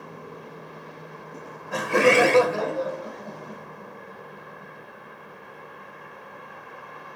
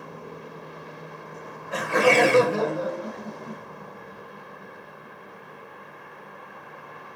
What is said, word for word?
(no speech)